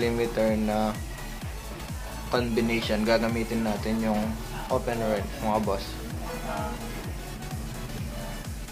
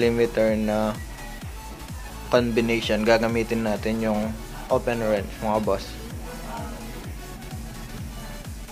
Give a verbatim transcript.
limiter na combination, gagamitin natin yung open wrench mga boss.